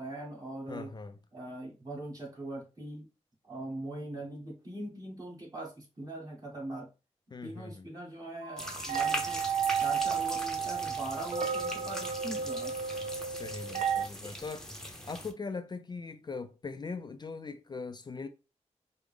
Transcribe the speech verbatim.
रैन और हाँ हाँ अ, वरुण चक्रवर्ती, अ, मोइन अली, ये तीन तीन तो उनके पास स्पिनर हैं खतरनाक। हम्म तीनों हम्म हम्म। स्पिनर जो हैं मान लो कि चार चार ओवर मिलता है तो बारह ओवर तो उनके पास स्पिन जो है। सही बात सही बात। तो आप, आपको क्या लगता है कि एक पहले जो एक सुनील